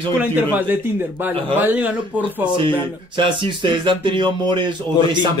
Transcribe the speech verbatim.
con la interfaz de Tinder, vayan, vayan y veanlo, por favor, sí. Veanlo. O sea, si ustedes han tenido amores o por desamores